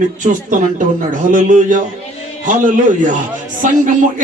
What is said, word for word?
చూస్తానంటూ ఉన్నాడు. హల్లెలూయా, హల్లెలూయా. సంఘము